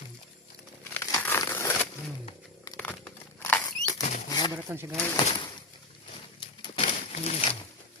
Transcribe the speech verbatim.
barakan segala ini